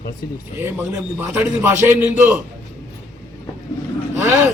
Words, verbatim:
ಏ ಮಗನೇ ಮಾತಾಡಿದ ಭಾಷೆ ನಿಂದು